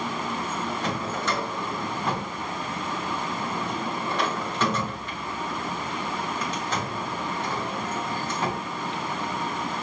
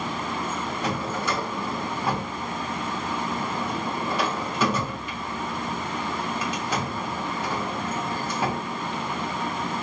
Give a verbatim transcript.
(no speech)